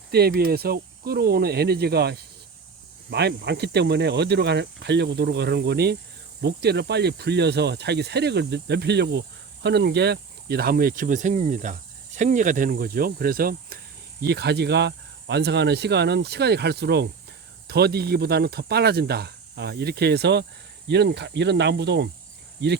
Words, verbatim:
대비해서 끌어오는 에너지가 많, 많기 때문에 어디로 가, 가려고 노력을 하는 거니 목대를 빨리 불려서 자기 세력을 넓히려고 하는 게 이 나무의 기본 생리입니다. 생리가 되는 거죠. 그래서 이 가지가 완성하는 시간은 시간이 갈수록 더디기보다는 더 빨라진다. 아, 이렇게 해서 이런 이런 나무도 이렇게